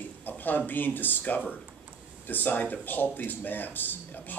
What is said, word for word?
upon being discovered, decide to pulp these maps